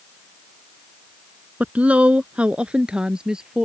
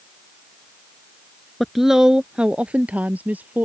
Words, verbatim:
But lo, how oftentimes misfortune